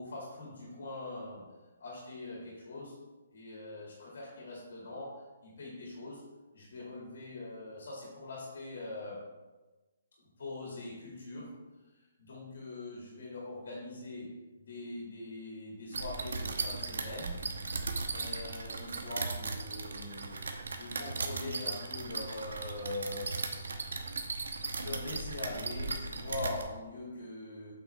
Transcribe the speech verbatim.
au fast-food du coin, heu, acheter, heu, quelque chose et heu, je préfère qu'il reste dedans, il paye des choses. Je vais relever, heu, ça c'est pour l'aspect, heu, pause et culture. Donc, euh, je vais leur organiser des, des, des soirées de fin de semaine, euh, histoire de, de contrôler un peu leur, euh, leur laisser aller, tu vois,